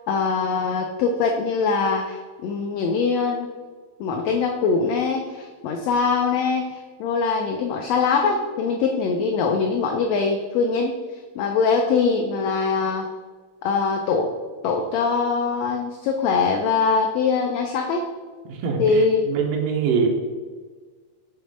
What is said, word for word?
uh, thực vật như là um, những cái món canh rau củ nè, món xào nè, rồi là những cái món salad á, thì mình thích những cái nấu những cái món như vậy, vừa nhanh mà vừa healthy mà là uh, tốt tốt cho sức khỏe và cái nhan sắc ấy. Thì mình mình mình nghĩ